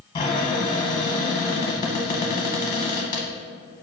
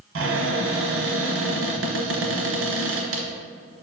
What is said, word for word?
(no speech)